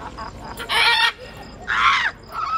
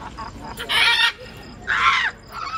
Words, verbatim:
(no speech)